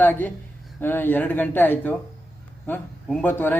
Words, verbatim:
ಆಗಿ ಎರಡು ಗಂಟೆ ಆಯಿತು, ಒಂಬತ್ತುವರೆ